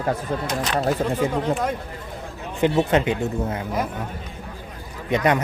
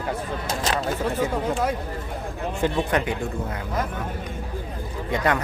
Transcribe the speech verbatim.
การสดๆทางช่องไลฟ์สดในเฟซบุ๊กเฟซบุ๊กแฟนเพจดูดูงามเปลี่ยนน้ำ